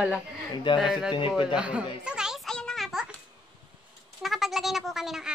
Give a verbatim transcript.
Dahil kasi tinipid ako, guys. So guys, ayun na nga po. Nakapaglagay na po kami ng